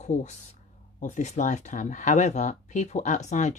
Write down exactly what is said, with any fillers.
course of this lifetime. However, people outside